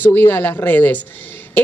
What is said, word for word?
subida a las redes.